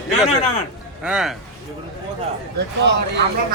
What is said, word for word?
ঠিক আছে হ্যাঁ